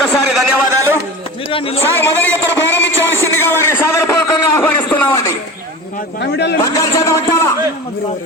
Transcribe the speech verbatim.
ఒకసారి ధన్యవాదాలు. సార్ మొదటి ఎప్పుడు ప్రారంభించవలసిందిగా వారిని సాదరపూర్వకంగా ఆహ్వానిస్తున్నామండి.